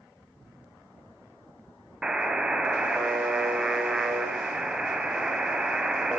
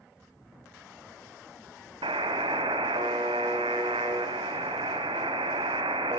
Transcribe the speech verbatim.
(no speech)